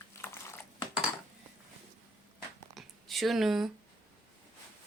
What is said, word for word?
শুনু